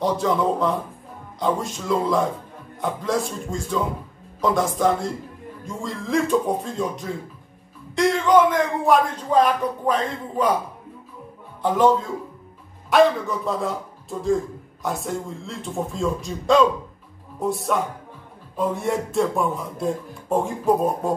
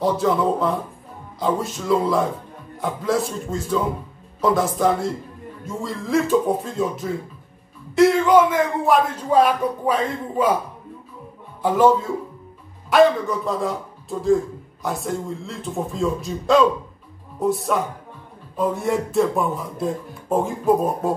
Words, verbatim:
Audio and Oma. I wish you long life. I bless you with wisdom, understanding. You will live to fulfill your dream. I love you. I am the Godfather. Today, I say you will live to fulfill your dream. Oh, Osa, or yet, or